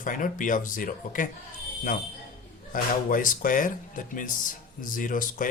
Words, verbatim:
find out P of zero. Okay, now I have y square, that means zero square